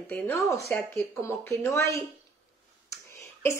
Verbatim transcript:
¿no? O sea, que como que no hay